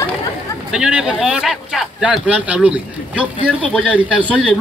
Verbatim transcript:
Señores, por favor, ya, Planta Blooming. Yo pierdo, voy a gritar, soy de